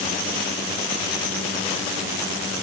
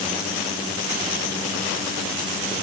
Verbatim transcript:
(no speech)